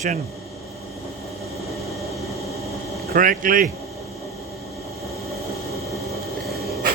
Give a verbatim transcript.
correctly.